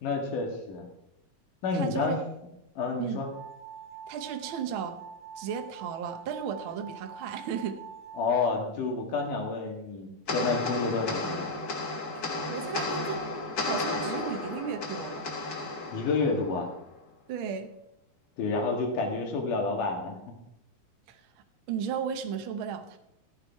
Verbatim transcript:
那确实。那你呢？他就是嗯，你嗯，说。他就是趁早直接逃了，但是我逃的比他快。哦，就我刚想问你现在工作多久了？我现在工作好像只有一个月多。一个月多啊？对，对，然后就感觉受不了老板了。你知道为什么受不了他？